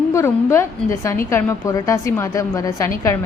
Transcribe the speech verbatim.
ரொம்ப ரொம்ப இந்த சனிக்கிழமை புரட்டாசி மாதம் வர சனிக்கிழமை